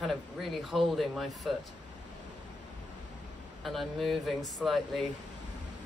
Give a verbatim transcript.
kind of really holding my foot. And I'm moving slightly